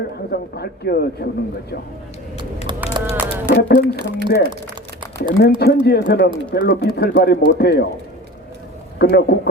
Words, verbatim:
항상 밝혀주는 거죠. 태평성대, 대명천지에서는 별로 빛을 발휘 못해요. 그러나 국가